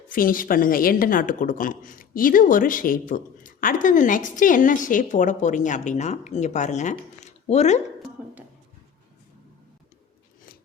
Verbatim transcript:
Finish பண்ணுங்கள், end நாட்டு கொடுக்கணும். இது ஒரு ஷேப்பு. அடுத்தது நெக்ஸ்ட்டு என்ன ஷேப் போட போகிறீங்க அப்படின்னா, இங்கே பாருங்கள், ஒரு